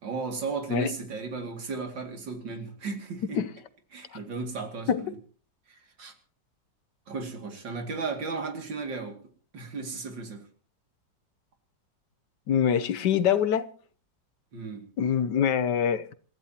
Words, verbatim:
هو صوت لميسي تقريبا وكسبها فرق صوت منه. ألفين وتسعتاشر دي. خش خش انا كده كده ما حدش فينا جاوب. لسه صفر صفر. ماشي. في دولة امم م-